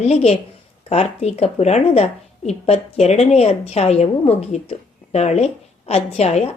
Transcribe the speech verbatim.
ಅಲ್ಲಿಗೆ ಕಾರ್ತೀಕ ಪುರಾಣದ ಇಪ್ಪತ್ತೆರಡನೇ ಅಧ್ಯಾಯವು ಮುಗಿಯಿತು. ನಾಳೆ ಅಧ್ಯಾಯ